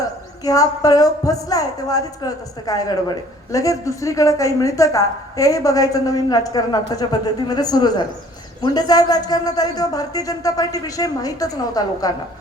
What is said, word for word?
की हा प्रयोग फसलाय तेव्हा आधीच कळत असतं काय गडबड आहे. लगेच दुसरीकडे काही मिळतं का हेही बघायचं नवीन राजकारण आताच्या पद्धतीमध्ये सुरू झालं. मुंडे साहेब राजकारणात आले तेव्हा भारतीय जनता पार्टी विषय माहीतच नव्हता लोकांना.